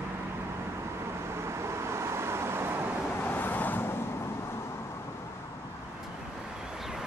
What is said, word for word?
(no speech)